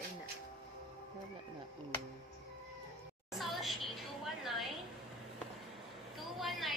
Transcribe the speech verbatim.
na. Wala na. Mm. Saoshi two one nine two one nine